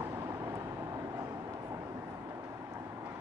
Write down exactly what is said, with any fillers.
(no speech)